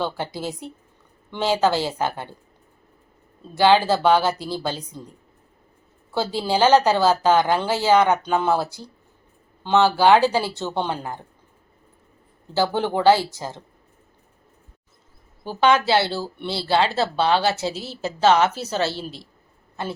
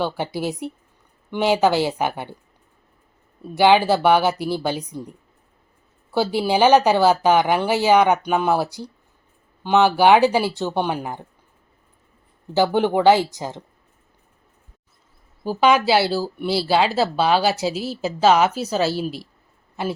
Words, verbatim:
కట్టివేసి మేత వేయసాగాడు. గాడిద బాగా తిని బలిసింది. కొద్ది నెలల తర్వాత రంగయ్య రత్నమ్మ వచ్చి మా గాడిదని చూపమన్నారు. డబ్బులు కూడా ఇచ్చారు. ఉపాధ్యాయుడు మీ గాడిద బాగా చదివి పెద్ద ఆఫీసర్ అయ్యింది